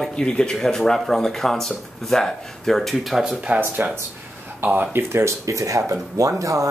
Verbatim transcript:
you to get your head wrapped around the concept that there are two types of past tense. Uh, if there's if it happened one time